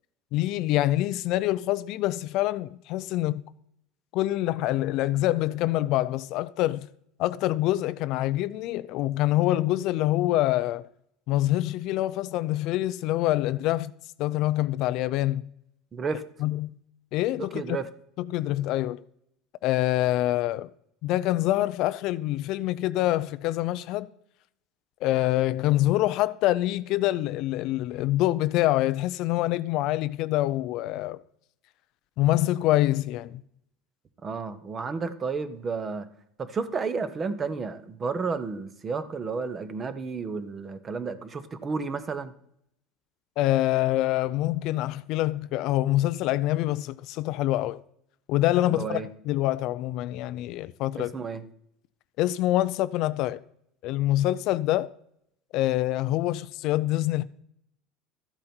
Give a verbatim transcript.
ليه يعني ليه السيناريو الخاص بيه، بس فعلا تحس ان كل الح- الاجزاء بتكمل بعض. بس اكتر اكتر جزء كان عاجبني وكان هو الجزء اللي هو ما ظهرش فيه، اللي هو فاست اند فيريوس، اللي هو الدرافت دوت، اللي هو كان بتاع اليابان. دريفت. ايه، طوكيو طوكيو دريفت. دريفت. طوكيو دريفت، ايوه. آه ده كان ظهر في اخر الفيلم كده في كذا مشهد. آه كان ظهوره حتى ليه كده ال- ال- ال- الضوء بتاعه، يعني تحس ان هو نجمه عالي كده وممثل كويس يعني. اه، وعندك طيب آه، طب شفت اي افلام تانية بره السياق اللي هو الاجنبي والكلام ده؟ شفت كوري مثلا؟ آه ممكن احكي لك، هو مسلسل اجنبي بس قصته حلوه قوي، وده اللي انا اللي هو بتفرج عليه ايه؟ دلوقتي عموما يعني الفتره دي. اسمه ايه؟ اسمه وانس ابون ا تايم. المسلسل ده آه هو شخصيات ديزني